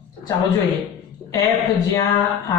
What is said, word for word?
ચાલો જોઈએ f જ્યાં